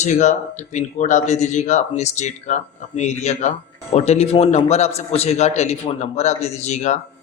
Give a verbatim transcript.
पूछेगा तो pin code आप दे दीजिएगा अपने स्टेट का, अपने एरिया का, और टेलीफोन नंबर आपसे पूछेगा, टेलीफोन नंबर आप दे दीजिएगा।